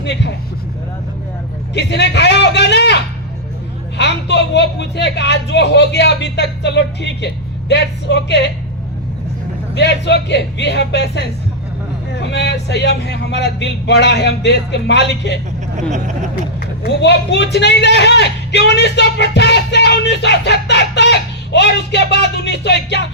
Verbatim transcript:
ने खाया, किसी ने खाया होगा ना। हम तो वो पूछे कि आज जो हो गया अभी तक चलो ठीक है, that's okay, that's okay, we have patience, हमें संयम है, हमारा दिल बड़ा है, हम देश के मालिक है। वो पूछ नहीं रहे हैं कि उन्नीस सौ पचास से उन्नीस सौ सत्तर तक और उसके बाद उन्नीस सौ इक्यावन